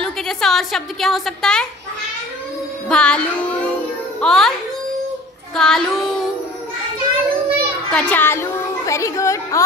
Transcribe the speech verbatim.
भालू के जैसा और शब्द क्या हो सकता है? भालू और कालू, कचालू। Very good.